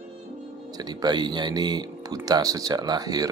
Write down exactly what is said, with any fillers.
Jadi bayinya ini buta sejak lahir.